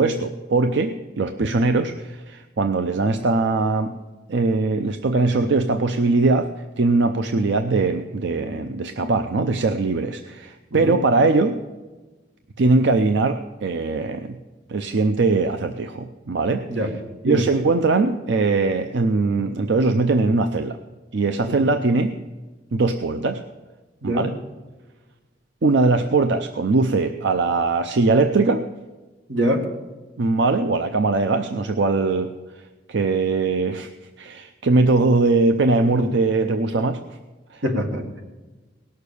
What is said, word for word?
Esto porque los prisioneros, cuando les dan esta, eh, les toca en el sorteo esta posibilidad, tienen una posibilidad de, de, de escapar, ¿no? De ser libres. Pero para ello tienen que adivinar eh, el siguiente acertijo, ¿vale? Ya. Ellos se encuentran, eh, en, entonces los meten en una celda y esa celda tiene dos puertas, ¿vale? Ya. Una de las puertas conduce a la silla eléctrica. Ya. ¿Vale? O a la cámara de gas, no sé cuál, qué, qué método de pena de muerte te gusta más.